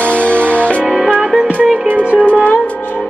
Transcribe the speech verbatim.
I've been thinking too much.